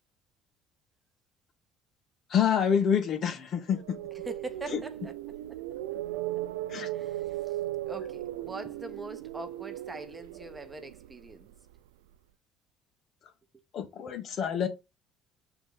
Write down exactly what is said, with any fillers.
Ah, I will do it later. Okay, what's the most awkward silence you've ever experienced? Awkward silence.